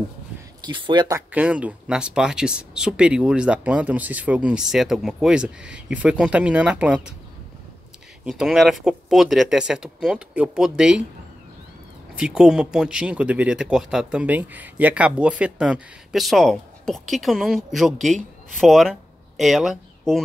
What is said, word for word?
que foi atacando nas partes superiores da planta, não sei se foi algum inseto, alguma coisa, e foi contaminando a planta. Então ela ficou podre até certo ponto, eu podei, ficou uma pontinha que eu deveria ter cortado também, e acabou afetando. Pessoal, por que que eu não joguei fora ela